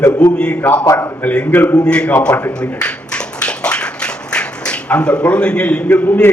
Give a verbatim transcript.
இந்த பூமியை காப்பாற்றுங்கள், எங்கள் பூமியை காப்பாற்றுங்கள். அந்த குழந்தைங்க எங்கள் பூமியை